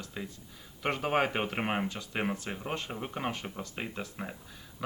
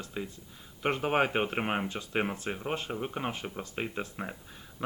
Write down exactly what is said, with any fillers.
інвестицій. Тож давайте отримаємо частину цих грошей, виконавши простий тестнет.